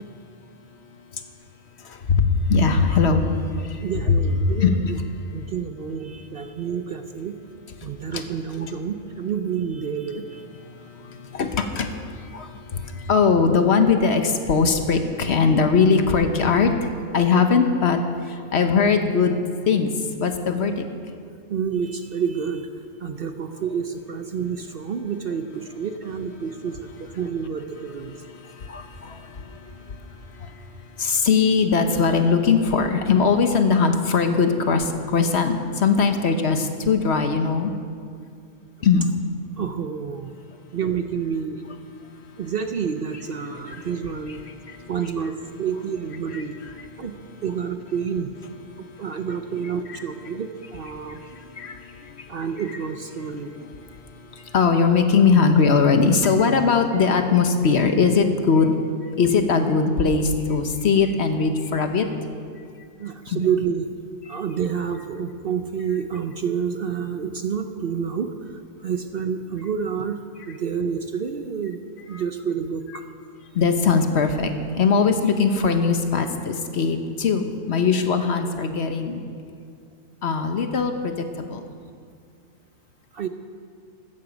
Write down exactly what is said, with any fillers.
Yeah, hello. Yeah, hello. Today we are talking about that new cafe that opened downtown. Have you been there yet? Oh, the one with the exposed brick and the really quirky art? I haven't, but I've heard good things. What's the verdict? Mm, it's very good. And their coffee is surprisingly strong, which I appreciate, and the pastries are definitely worth the pennies. See, that's what I'm looking for. I'm always on the hunt for a good croiss- croissant. Sometimes they're just too dry, you know. Oh, you're making me exactly. That's uh, these were ones were flaky and buttery. I, I got a plain, uh, I got a plain of chocolate, uh, and it was heavenly. Oh, you're making me hungry already. So, what about the atmosphere? Is it good? Is it a good place to sit and read for a bit? Absolutely. Uh, they have uh, comfy armchairs and it's not too loud. I spent a good hour there yesterday uh, just with a book. That sounds perfect. I'm always looking for new spots to escape too. My usual hunts are getting a little predictable. I